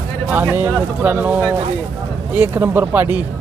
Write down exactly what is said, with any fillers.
आणि मित्रांनो एक नंबर पाडी